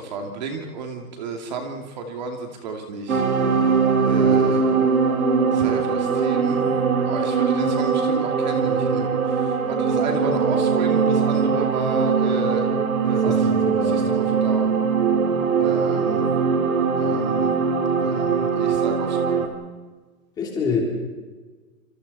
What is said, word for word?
waren. Blink und äh, Sum einundvierzig sind es, glaube ich, nicht. Äh, Self-Esteem. Aber ich würde den Song bestimmt auch kennen, wenn ich ihn. Warte, das eine war noch Offspring und das andere war äh, System of a Down. Ähm, ähm, ähm, ich sag Offspring. Richtig.